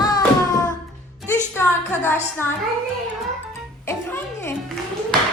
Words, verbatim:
Aa, düştü arkadaşlar. Anne ya. Efendim?